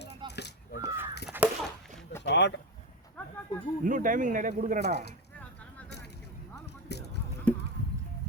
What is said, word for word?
Shot இன்னும் timing நிறைய கொடுக்குறடா.